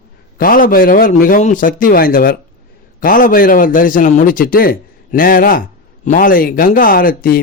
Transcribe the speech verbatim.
காலபைரவர் மிகவும் சக்தி வாய்ந்தவர். காலபைரவர் தரிசனம் முடிச்சிட்டு நேராக மாலை கங்கா ஆரத்தி